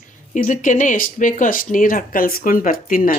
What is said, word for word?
ಇದಕ್ಕೇ ಎಷ್ಟು ಬೇಕೋ ಅಷ್ಟು ನೀರು ಹಾಕಿ ಕಲಿಸ್ಕೊಂಡು ಬರ್ತೀನಿ ನಾನು.